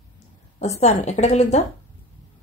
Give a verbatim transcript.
వస్తాను. ఎక్కడ కలుద్దాం?